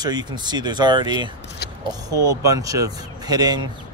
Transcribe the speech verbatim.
So you can see there's already a whole bunch of pitting